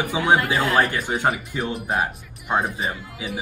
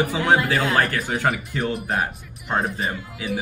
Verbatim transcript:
somewhere, but they don't like it, so they're trying to kill that part of them in the